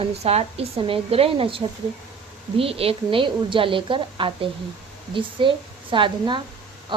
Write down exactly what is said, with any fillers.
अनुसार इस समय ग्रह नक्षत्र भी एक नई ऊर्जा लेकर आते हैं, जिससे साधना